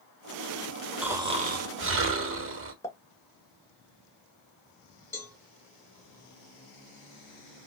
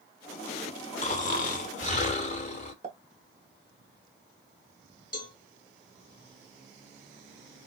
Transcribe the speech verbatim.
(no speech)